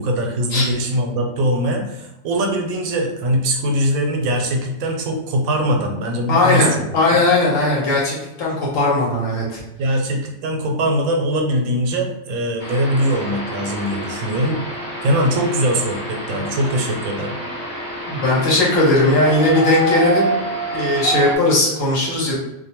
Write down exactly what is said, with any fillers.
bu kadar hızlı gelişime adapte olmaya olabildiğince hani psikolojilerini gerçeklikten çok koparmadan bence bu Aynen, çok aynen, aynen, aynen. Gerçeklikten koparmadan, evet. gerçeklikten koparmadan olabildiğince e, verebiliyor olmak lazım diye düşünüyorum. Kenan çok güzel sohbetti abi. Çok teşekkür ederim. Ben teşekkür ederim. Yani yine bir denk gelelim. Ee, şey yaparız, konuşuruz ya.